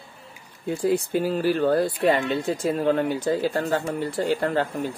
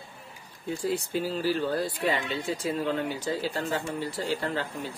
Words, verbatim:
यो चाहिँ स्पिनिङ रिल भयो। यसको ह्यान्डल चाहिँ चेन्ज गर्न मिल्छ, यता पनि राख्न मिल्छ, यता पनि राख्न मिल्छ।